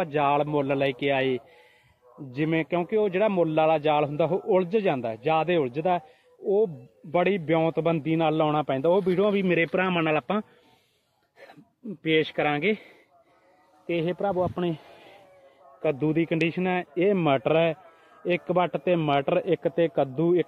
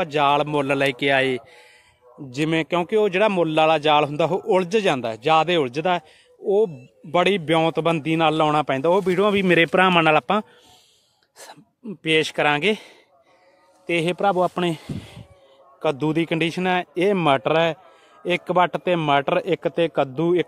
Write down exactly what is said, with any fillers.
जाल मुल लेके आए जिमें, क्योंकि वो जिहड़ा मुल वाला जाल हुंदा वो उलझ जाता, ज़्यादा उलझदा, वो बड़ी ब्योंतबंदी नाल लाउणा पैंदा। वो वीडियो भी मेरे भरावां नाल आपां पेश करांगे। ते इह भरावो अपने कद्दू की कंडीशन है, ये मटर है, एक वट ते मटर, एक ते कद्दू, एक